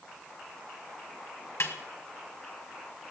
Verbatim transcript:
(no speech)